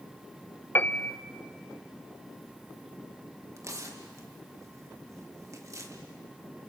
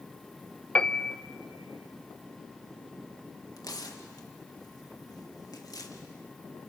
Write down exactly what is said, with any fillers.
(no speech)